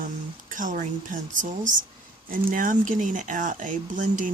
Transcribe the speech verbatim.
um, coloring pencils, and now I'm getting out a blending